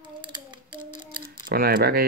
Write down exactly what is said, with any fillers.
Con này bác ấy